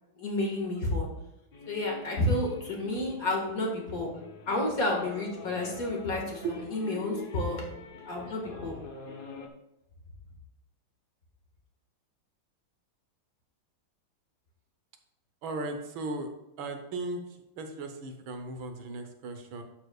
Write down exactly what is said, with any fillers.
emailing me for. So yeah, I feel to me I would not be poor. I won't say I'll be rich, but I still reply to some emails, but I would not be poor. All right, so I think let's just see if we can move on to the next question.